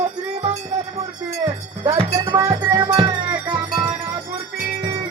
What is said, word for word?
श्री मंगल मूर्ती दर्शन मात्रे माय कामाना मूर्ती